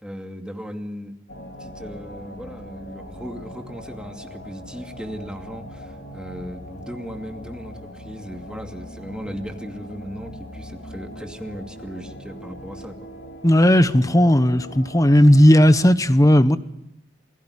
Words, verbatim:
heu, d'avoir une petite, heu, voilà, heu, re recommencer vers un cycle positif, gagner de l'argent, heu, de moi-même, de mon entreprise et voilà, c'est c'est vraiment la liberté que je veux maintenant, qu'il y ait plus cette pré pression, heu, psychologique, heu, par rapport à ça, quoi. Ouais, je comprends, heu, je comprends et même lié à ça, tu vois, moi